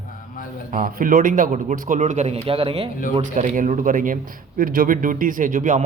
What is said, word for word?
हाँ, फिर लोडिंग दा गुड गुड्स को लोड करेंगे, क्या करेंगे, गुड्स करेंगे, लोड करेंगे। फिर जो भी ड्यूटीज़ है, जो भी